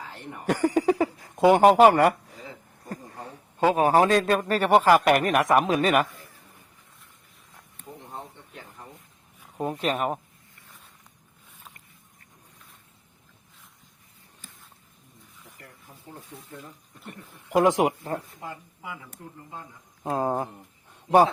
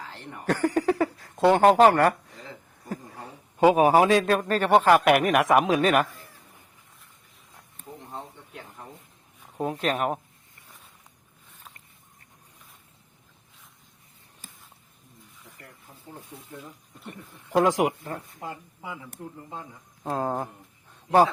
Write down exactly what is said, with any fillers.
ขายหน่อโค้งเขาพร้อมนะโค้งของเขานี่นี่เฉพาะคาแปลงนี่นะสามหมื่นนี่นะโค้งเขาก็เกี่ยงเขาโค้งเกี่ยงเขาแต่ทำคนละสูตรเลยเนาะคนละสูตรบ้านบ้านทำสูตรน้องบ้านนะอ๋อบอก